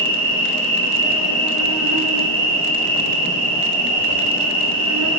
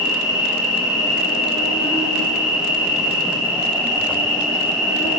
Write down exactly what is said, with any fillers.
(no speech)